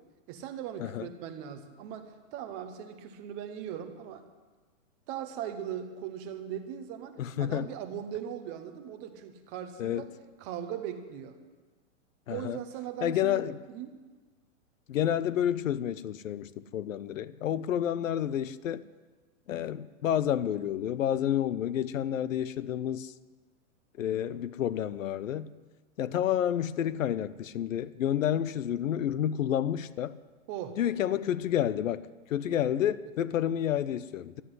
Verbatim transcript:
E sen de bana küfür etmen lazım. Ama tamam abi senin küfrünü ben yiyorum ama daha saygılı konuşalım dediğin zaman adam bir abondene oluyor, anladın mı? O da çünkü karşısında evet. kavga bekliyor. O yüzden sen adam... Ya genel, genelde böyle çözmeye çalışıyorum işte problemleri. O problemlerde de işte e, bazen böyle oluyor, bazen olmuyor. Geçenlerde yaşadığımız e, bir problem vardı. Ya tamamen müşteri kaynaklı şimdi. Göndermişiz ürünü, ürünü kullanmış da. Oh. Diyor ki ama kötü geldi bak. Kötü geldi ve paramı iade istiyorum.